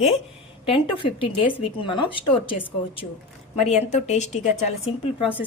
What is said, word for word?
Ten to fifteen days వీటిని మనం store చేసుకోవచ్చు. మరి ఎంతో టేస్టీగా చాలా సింపుల్ ప్రాసెస్